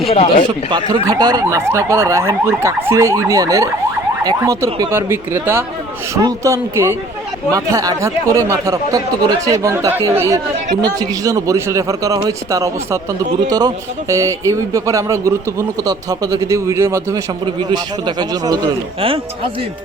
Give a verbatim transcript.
দর্শক, পাথরঘাটার নাচনাপাড়া রায়হানপুর কাকসিরা ইউনিয়নের একমাত্র পেপার বিক্রেতা সুলতানকে মাথায় আঘাত করে মাথা রক্তাক্ত করেছে এবং তাকে উন্নত চিকিৎসার জন্য বরিশাল রেফার করা হয়েছে। তার অবস্থা অত্যন্ত গুরুতর। এই ব্যাপারে আমরা গুরুত্বপূর্ণ তথ্য আপনাদেরকে দেব ভিডিওর মাধ্যমে। সম্পূর্ণ ভিডিও শেষ দেখার জন্য অনুরোধ রইল।